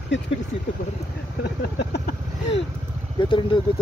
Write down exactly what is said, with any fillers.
Itu di situ baru. Gue turun dulu, gue turun.